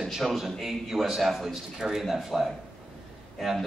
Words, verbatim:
had chosen eight U S athletes to carry in that flag. And